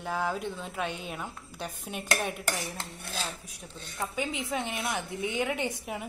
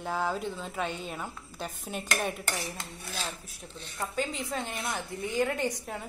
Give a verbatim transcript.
എല്ലാവരും ഇതൊന്ന് ട്രൈ ചെയ്യണം. ഡെഫിനറ്റ്ലി ആയിട്ട് ട്രൈ ചെയ്യണം. എല്ലാവർക്കും ഇഷ്ടപ്പെടും. കപ്പയും ബീഫും എങ്ങനെയാണോ അതിലേറെ ടേസ്റ്റാണ്.